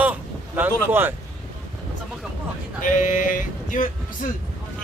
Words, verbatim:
难怪。怎么可能不好听呢？诶，因为不是。